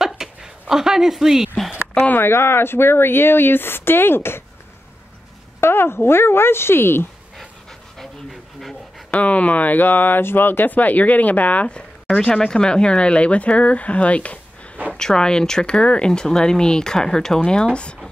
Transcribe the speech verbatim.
Like, honestly. Oh my gosh, where were you? You stink. Oh, where was she? Oh my gosh. Well, guess what? You're getting a bath. Every time I come out here and I lay with her, I like try and trick her into letting me cut her toenails.